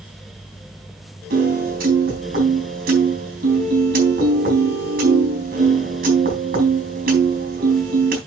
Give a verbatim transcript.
(no speech)